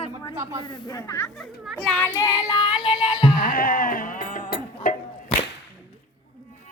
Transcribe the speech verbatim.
லாலே லாலே லாலே